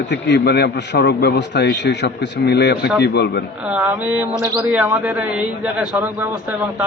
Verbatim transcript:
এতে কি মানে আপনার সড়ক ব্যবস্থা এই সেই সবকিছু মিলে আপনি কি বলবেন? আমি মনে করি আমাদের এই জায়গায় সড়ক ব্যবস্থা এবং